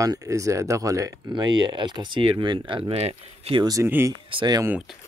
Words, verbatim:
إذا دخل مي الكثير من الماء في أذنه سيموت.